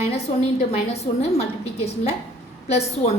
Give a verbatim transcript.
minus ஒன்று into minus ஒன்று மல்டிப்ளிகேஷனில் plus one